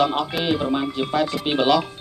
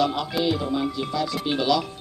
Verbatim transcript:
Ông ok,ប្រមាណជាแปดสิบពីរ ប្លោះ